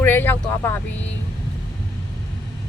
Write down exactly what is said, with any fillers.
ကိုရဲရောက်သွားပါပြီ